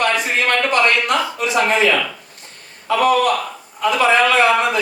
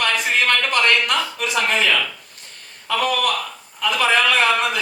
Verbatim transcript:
പാരിസ്ഥിതികമായിട്ട് പറയുന്ന ഒരു സംഗതിയാണ്. അപ്പോ അത് പറയാനുള്ള കാരണം